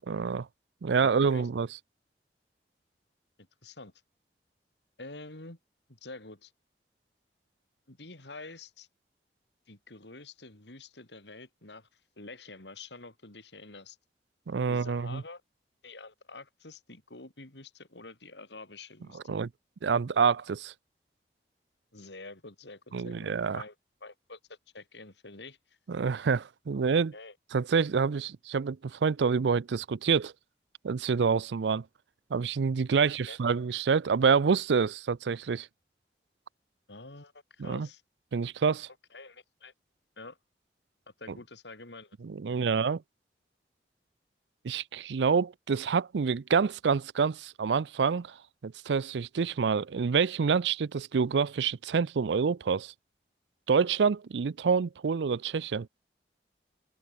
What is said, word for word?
Äh, ja, Okay, irgendwas. interessant. Ähm, sehr gut. Wie heißt die größte Wüste der Welt nach Fläche? Mal schauen, ob du dich erinnerst. Die Äh, Sahara, die Antarktis, die Gobi-Wüste oder die arabische Wüste? und die Antarktis. Sehr gut, sehr gut, sehr gut. Ja. Mein, mein kurzer Check-in für dich. Äh, nee, Okay. tatsächlich habe ich, ich habe mit einem Freund darüber heute diskutiert, als wir draußen waren. Habe ich ihm die gleiche Okay. Frage gestellt, aber er wusste es tatsächlich. Ah, Ja, krass. finde ich krass. Okay, nicht schlecht. Ja, hat er gutes Allgemeinwissen. Ja, ich glaube, das hatten wir ganz, ganz, ganz am Anfang. Jetzt teste ich dich mal. In welchem Land steht das geografische Zentrum Europas? Deutschland, Litauen, Polen oder Tschechien?